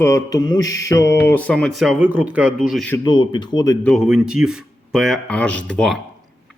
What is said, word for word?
тому що саме ця викрутка дуже чудово підходить до гвинтів пе аш два.